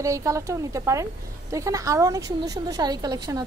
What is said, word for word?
এই কালারটাও নিতে পারেন। তো এখানে আরো অনেক সুন্দর সুন্দর শাড়ি কালেকশন